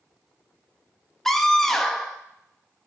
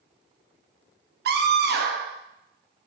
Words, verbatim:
(no speech)